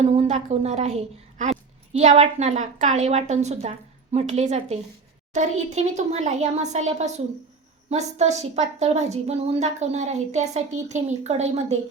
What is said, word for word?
बनवून दाखवणार आहे आणि या वाटणाला काळे वाटण सुद्धा म्हटले जाते। तर इथे मी तुम्हाला या मसाल्यापासून मस्त अशी पातळ भाजी बनवून दाखवणार आहे। त्यासाठी इथे मी कढईमध्ये